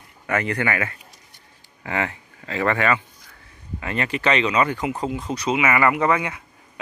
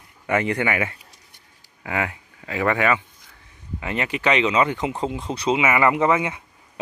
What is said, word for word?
Đây như thế này đây. Đây, đây các bác thấy không? Đấy nhá, cái cây của nó thì không không không xuống ná lắm các bác nhá.